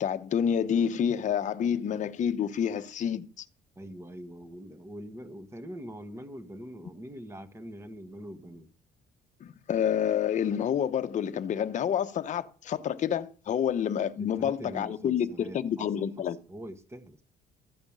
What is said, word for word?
بتاع الدنيا دي فيها عبيد مناكيد وفيها السيد. ايوه ايوه وال... وال... وتقريبا ما هو المال والبنون، مين اللي كان مغني المال والبنون؟ آه الم- هو برضو اللي كان بيغني، هو اصلا قعد فتره كده هو اللي م- انت مبلطج على هتهبد كل بس الترتاج عادي، بتاع المغنيات. هو يستاهل.